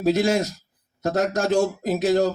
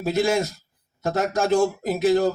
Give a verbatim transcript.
vigilance सतर्कता जो इनके जो